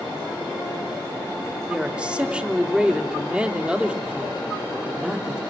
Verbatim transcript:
They are exceptionally brave and commanding others before, but not the